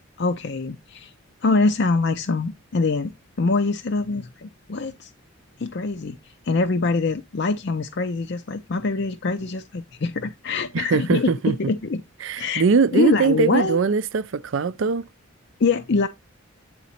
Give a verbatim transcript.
Okay. Oh, that sounds like some. And then the more you sit up, it's like, what? He crazy. And everybody that like him is crazy, just like my baby daddy crazy, just like there. Do you do You you like think they be what? doing this stuff for clout though? Yeah, like.